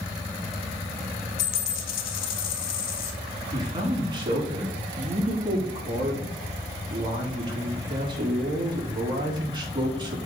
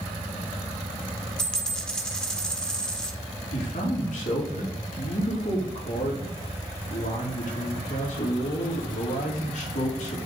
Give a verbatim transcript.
He found himself in a beautiful garden lined between castle walls and rising slopes of